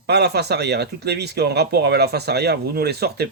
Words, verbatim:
pas la face arrière. Et toutes les vis qui ont un rapport avec la face arrière, vous nous les sortez pas.